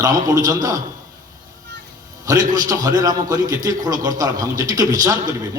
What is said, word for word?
ରାମ ପଢୁଛନ୍ତି ତ ହରେ କୃଷ୍ଣ ହରେ ରାମ କରି କେତେ ଖୋଳ କରତାଳ ଭାଙ୍ଗୁଛେ ଟିକେ ବିଚାର କରିବେ।